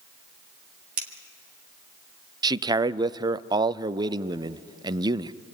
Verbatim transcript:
She carried with her all her waiting women and eunuchs,